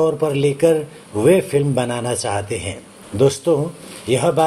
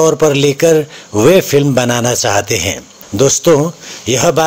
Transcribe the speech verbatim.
तौर पर लेकर वे फिल्म बनाना चाहते हैं। दोस्तों, यह बात